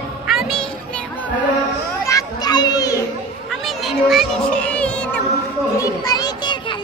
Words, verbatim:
আমি নেব ডাক্তারি, আমি নেপালি সেই নেব, নেপালিতে